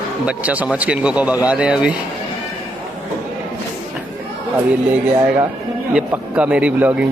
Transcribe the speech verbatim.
बच्चा समझ के इनको को भगा दें अभी। अभी लेके आएगा ये पक्का मेरी ब्लॉगिंग